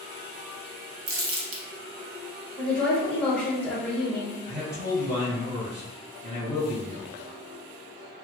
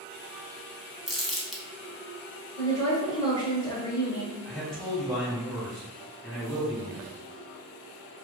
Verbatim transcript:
And the joyful emotions of reunion. I have told you I am hers, and I will be here.